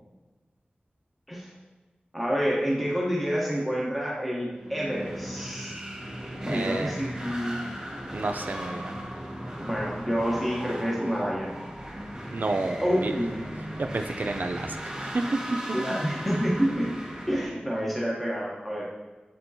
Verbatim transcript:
A ver, ¿en qué cordillera se encuentra el Everest? Yo creo que Eh, sí. no sé, mira. Bueno, yo sí creo que es Himalaya. No, Oh, mira, yo pensé que era en Alaska. no, ahí se le ha pegado. A ver.